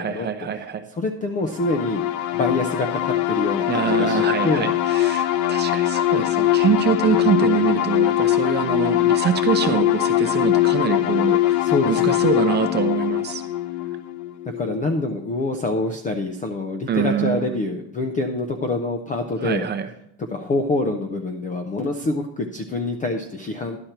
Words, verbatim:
はいはいはいはい、それってもうすでにバイアスがかかってるような感じがして、はいはい、確かにそうですね。研究という観点で見るとやっぱりそういうあのリサーチクエスチョンをこう設定するのってかなりこうそう難しそうだなと思います。だから何度も右往左往したり、そのリテラチャーレビュー、うん、文献のところのパートで、はいはい、とか方法論の部分ではものすごく自分に対して批判